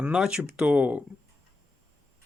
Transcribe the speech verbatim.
начебто